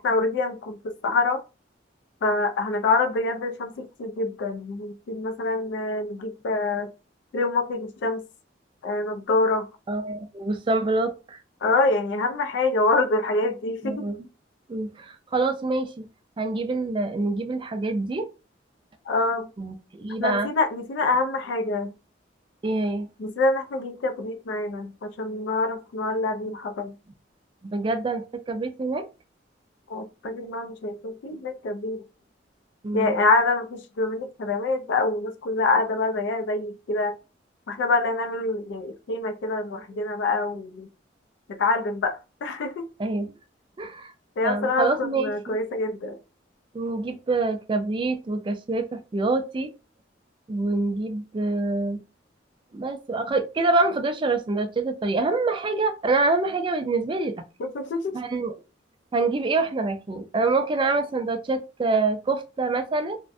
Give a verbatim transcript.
احنا اوريدي هنكون في الصحراء، فهنتعرض بجد للشمس كتير جدا. ممكن مثلا نجيب آه، كريم واقي للشمس، آه، نضارة. اه، والصن بلوك. اه يعني اهم حاجة برضه الحاجات دي. مم. مم. خلاص ماشي. هنجيب ال... نجيب الحاجات دي. اه ايه احنا بقى؟ نسينا نسينا اهم حاجة. ايه؟ نسينا ان احنا نجيب كبريت معانا عشان نعرف نولع بيه الحطب. بجد هنحتاج كبريت هناك؟ اه فاكر معانا مش هيكون فيه هناك كبريت. يعني مم. قاعدة مفيش كمية خدمات بقى، والناس كلها قاعدة بقى زيها زي كده، واحنا بقى اللي هنعمل يعني خيمة كده لوحدنا بقى ونتعلم بقى. ايوه. هي آه، بصراحة خلاص تكون ماشي. كويسة جدا. نجيب كبريت وكشاف احتياطي، ونجيب آه، بس بقى خ- كده بقى مفضلش غير سندوتشات الطريق. اهم حاجه، انا اهم حاجه بالنسبه لي الاكل. هن... هنجيب ايه واحنا رايحين؟ انا ممكن اعمل سندوتشات آه، كفته مثلا.